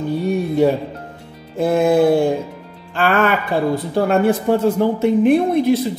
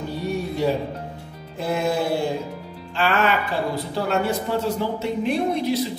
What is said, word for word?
milha, é, ácaros. Então, nas minhas plantas não tem nenhum indício